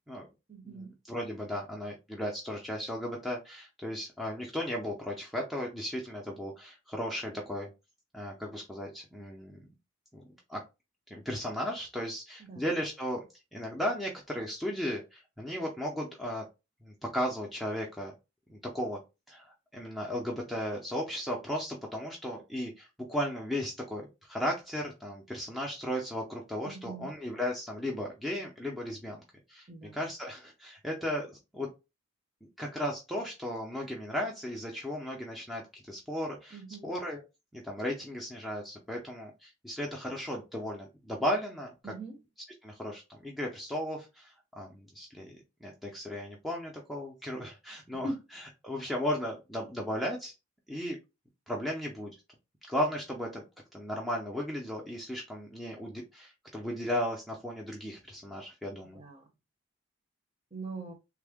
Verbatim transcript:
Ну, Мгм. м, вроде бы, да, она является тоже частью ЛГБТ. То есть а, никто не был против этого. Действительно, это был хороший такой, а, как бы сказать, м, м, ак- м, персонаж. То есть в Да. деле, что иногда некоторые студии, они вот могут а, м, показывать человека м, такого именно ЛГБТ-сообщества просто потому, что и буквально весь такой характер, там, персонаж строится вокруг того, что Мгм. он является там либо геем, либо лесбиянкой. Мне Да. кажется, это с- вот как раз то, что многим не нравится, из-за чего многие начинают какие-то споры, Мгм. споры, и там рейтинги снижаются. Поэтому, если это хорошо довольно добавлено, как Мгм. действительно хорошо, там, «Игры престолов», ам, если нет, «Декстера» я не помню такого героя, но вообще можно доб- добавлять, и проблем не будет. Главное, чтобы это как-то нормально выглядело и слишком не уди- как-то выделялось на фоне других персонажей, я думаю. Да. Но